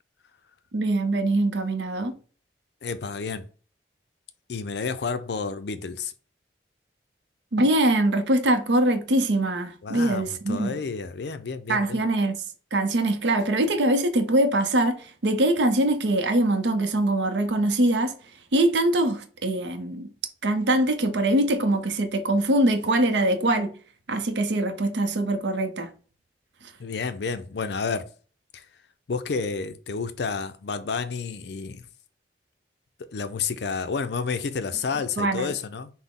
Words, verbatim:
Bien, venís encaminado. Epa, bien. Y me la voy a jugar por Beatles. Bien, respuesta correctísima. Vamos, Beatles. Bien. todavía. Bien, bien, bien, bien. Canciones, canciones clave. Pero viste que a veces te puede pasar de que hay canciones que hay un montón que son como reconocidas y hay tantos eh, cantantes que por ahí viste como que se te confunde cuál era de cuál. Así que sí, respuesta súper correcta. Bien, bien. Bueno, a ver. Vos que te gusta Bad Bunny y la música. Bueno, vos me dijiste la salsa y todo Bueno, eso, ¿no?